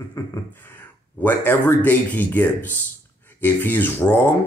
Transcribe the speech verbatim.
Whatever date he gives, if he's wrong,